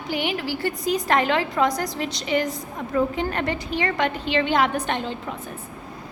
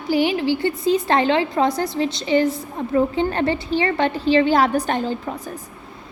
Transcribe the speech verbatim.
planed, we could see styloid process, which is broken a bit here, but here we have the styloid process.